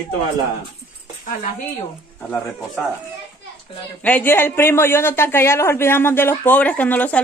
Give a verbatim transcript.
A la, al ajillo. A la reposada. Ella es el primo, yo no tan que ya los olvidamos de los pobres que no los saludamos.